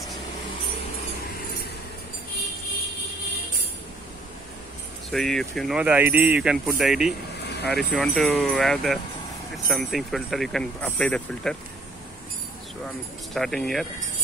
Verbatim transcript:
So if you know the I D, you can put the I D, or if you want to have the something filter, you can apply the filter. So I'm starting here.